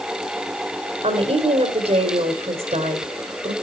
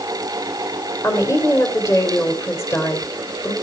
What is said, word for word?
On the evening of the day the old Prince died, the